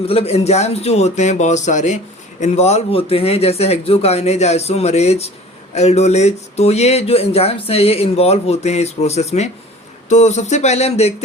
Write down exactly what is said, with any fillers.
मतलब एंजाइम्स जो होते हैं बहुत सारे इन्वॉल्व होते हैं, जैसे हेक्सोकाइनेज, आइसोमरेज, एल्डोलेज, तो ये जो एंजाइम्स हैं ये इन्वॉल्व होते हैं इस प्रोसेस में। तो सबसे पहले हम देखते